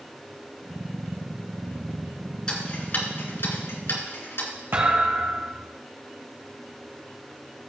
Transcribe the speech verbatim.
(no speech)